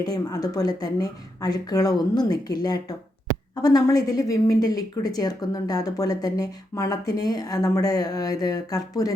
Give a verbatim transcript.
യും അതുപോലെ തന്നെ അഴുക്കുകളോ ഒന്നും നിൽക്കില്ല കേട്ടോ. അപ്പം നമ്മൾ ഇതിൽ വിമ്മിൻ്റെ ലിക്വിഡ് ചേർക്കുന്നുണ്ട്. അതുപോലെ തന്നെ മണത്തിന് നമ്മുടെ ഇത് കർപ്പൂരം